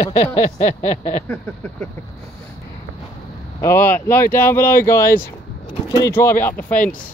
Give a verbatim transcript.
Alright, note down below guys, can you drive it up the fence?